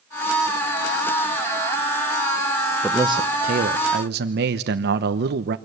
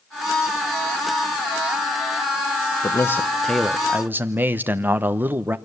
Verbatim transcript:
But listen, Taylor, I was amazed and not a little